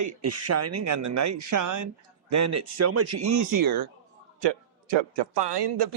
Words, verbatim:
is shining on the night shine, then it's so much easier to, to, to find the